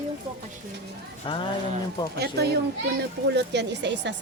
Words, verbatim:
Yung focaccia. Ah, yan yung focaccia. Ito yung punupulot yan, isa-isa